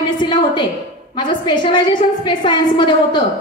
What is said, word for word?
MSc ला होते, माझं स्पेशलायझेशन स्पेस सायन्स मध्ये होतं.